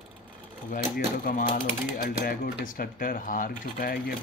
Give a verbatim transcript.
तो गाइस ये तो कमाल होगी, अल्ड्रैगो डिस्ट्रक्टर हार चुका है ये।